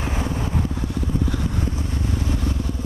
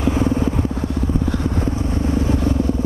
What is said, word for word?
(no speech)